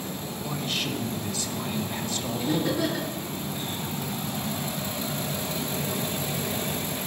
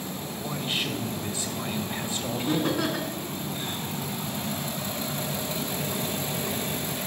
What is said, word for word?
Why show me this if I am past all?